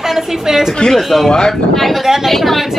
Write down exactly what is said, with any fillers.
Fantasy fairs. Tequila's so hard. I was